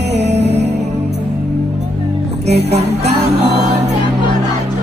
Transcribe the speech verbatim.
que cantamos